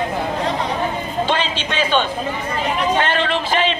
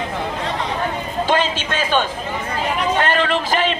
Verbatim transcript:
twenty pesos. Pero nung siya